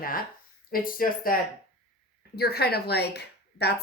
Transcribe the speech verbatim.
that. It's just that you're kind of like, that's